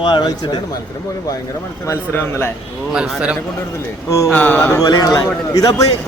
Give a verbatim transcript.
മത്സരം മത്സരം അതുപോലെയുള്ള ഇതപ്പോ